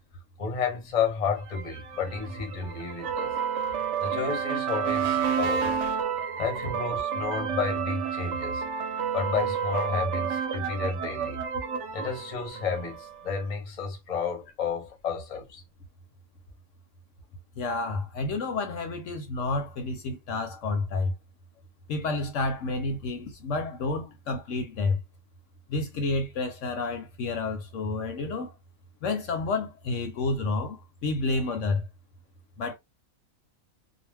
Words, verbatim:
Good habits are hard to build but easy to live with us. The choice is always ours. Life improves not by big changes but by small habits repeated daily. Let us choose habits that makes us proud of ourselves. Yeah, and you know, one habit is not finishing task on time. People start many things but don't complete them. This create pressure and fear also. And you know, when someone eh, goes wrong, we blame other. But